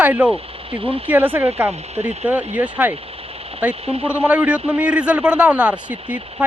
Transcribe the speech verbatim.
राहिलो टिकून केलं सगळं काम तर इथं यश आहे. आता इथून पुढे तुम्हाला व्हिडिओतनं मी रिझल्ट पण दावणार शेतीत